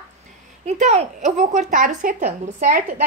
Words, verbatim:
Então, eu vou cortar os retângulos, certo?